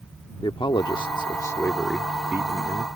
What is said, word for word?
The apologists of slavery, beaten and